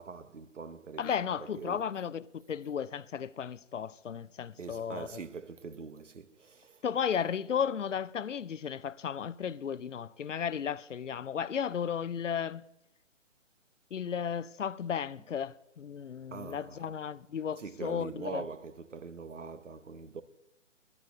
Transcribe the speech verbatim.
Paddington per Vabbè, no, evitare tu che... trovamelo per tutte e due senza che poi mi sposto, nel Es- ah, senso... sì, per tutte e due, sì. To- Poi al ritorno da Altamigi ce ne facciamo altre due di notti, magari là scegliamo. Guarda, io adoro il, il South Bank, mm, la Ah, zona di sì, quella lì Vauxhall. nuova che è tutta rinnovata con i do-